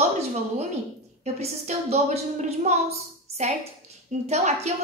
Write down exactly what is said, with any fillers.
dobro de volume, eu preciso ter o dobro de número de mols, certo? Então, aqui eu vou